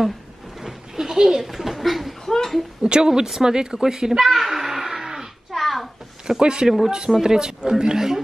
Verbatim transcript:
Что вы будете смотреть? Какой фильм? Какой фильм будете смотреть? Убирай.